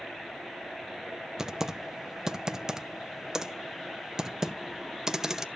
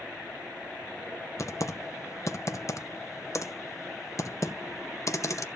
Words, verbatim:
(no speech)